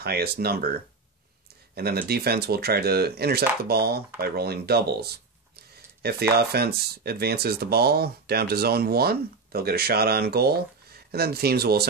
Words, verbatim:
highest number. And then the defense will try to intercept the ball by rolling doubles. If the offense advances the ball down to zone one, they'll get a shot on goal, and then the teams will